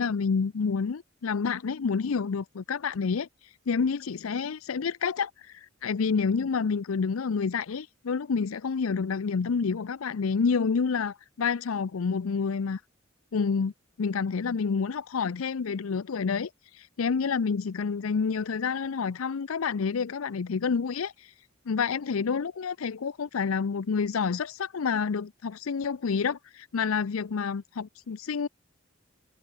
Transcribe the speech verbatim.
là mình muốn làm bạn ấy, muốn hiểu được với các bạn ấy ấy, thì em nghĩ chị sẽ sẽ biết cách á. Tại vì nếu như mà mình cứ đứng ở người dạy ấy, đôi lúc mình sẽ không hiểu được đặc điểm tâm lý của các bạn ấy nhiều như là vai trò của một người mà cùng mình cảm thấy là mình muốn học hỏi thêm về lứa tuổi đấy. Thì em nghĩ là mình chỉ cần dành nhiều thời gian hơn hỏi thăm các bạn ấy để các bạn ấy thấy gần gũi ấy. Và em thấy đôi lúc nhá, thầy cô không phải là một người giỏi xuất sắc mà được học sinh yêu quý đâu, mà là việc mà học sinh